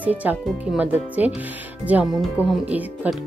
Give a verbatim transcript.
से चाकू की मदद से जामुन को हम कट